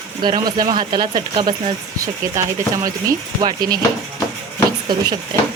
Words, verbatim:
गरम असल्यामुळे हाताला चटका बसण्याची शक्यता आहे, त्याच्यामुळे तुम्ही वाटीने हे मिक्स करू शकता.